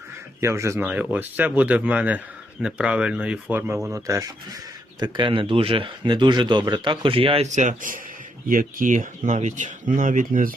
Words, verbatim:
Я вже знаю, ось це буде в мене неправильної форми, воно теж таке не дуже, не дуже добре. Також яйця, які навіть, навіть не,